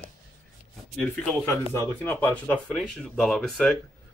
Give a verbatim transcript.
Ele fica localizado aqui na parte da frente da lava e seca,